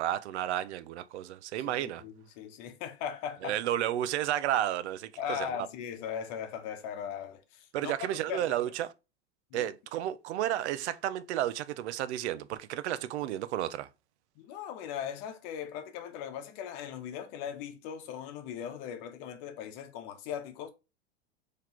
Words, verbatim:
rata, una araña, alguna cosa. ¿Se imagina? Sí, sí, sí. El W C sagrado, no sé qué cosa. Ah, sí, eso debe ser bastante desagradable. Pero No, ya que pero mencionas lo de la fíjate, ducha, dime. eh, ¿cómo, cómo era exactamente la ducha que tú me estás diciendo? Porque creo que la estoy confundiendo con otra. No, mira, esas que prácticamente lo que pasa es que la- en los videos que la he visto son en los videos de prácticamente de países como asiáticos